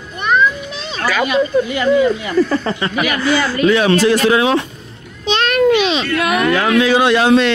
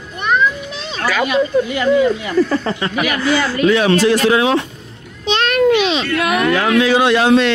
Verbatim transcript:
Liam, liam, liam. Liam, liam, liam. Liam, sige sudah ni mo? Yummy. Yummy kono, yummy.